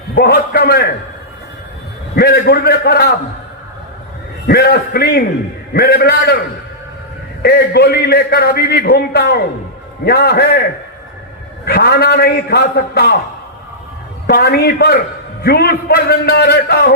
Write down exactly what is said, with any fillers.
बहुत कम है। मेरे गुर्दे खराब, मेरा स्प्लीन, मेरे ब्लैडर, एक गोली लेकर अभी भी घूमता हूं। यहां है, खाना नहीं खा सकता, पानी पर, जूस पर जिंदा रहता हूं।